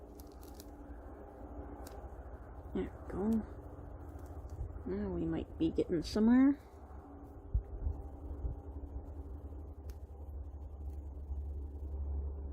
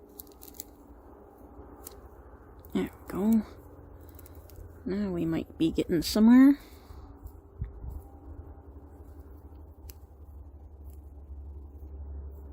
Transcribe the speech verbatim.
There we go. Now we might be getting somewhere.